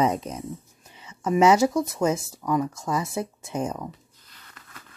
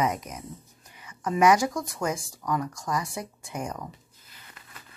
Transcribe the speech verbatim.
Dragon, a magical twist on a classic tale.